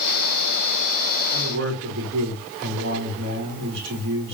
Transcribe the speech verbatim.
The work of the group in the one of man is to use